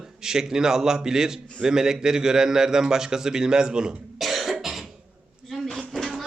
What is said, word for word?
şeklini Allah bilir ve melekleri görenlerden başkası bilmez bunu.